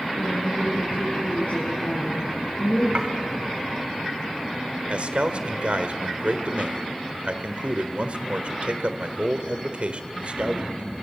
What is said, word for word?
As scouts and guides were in great demand, I concluded once more to take up my bold avocation in scouting.